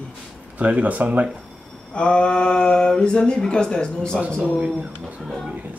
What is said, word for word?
So have you got sunlight? Uh, recently because there's no sun, so